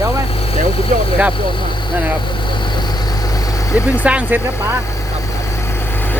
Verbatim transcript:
เดี๋ยวไหมเดี๋ยวสุดยอดเลยครับนั่นนะครับนี่เพิ่งสร้างเสร็จครับป๋า